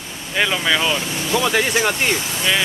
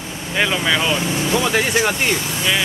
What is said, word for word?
Es lo mejor. ¿Cómo te dicen a ti? Eh,